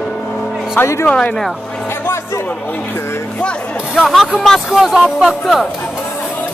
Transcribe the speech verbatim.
How you doing right now? Hey, watch it. Okay. Watch it. Yo, how come my score is all fucked up?